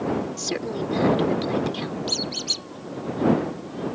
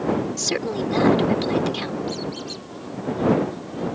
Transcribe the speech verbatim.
Certainly not, replied the Count.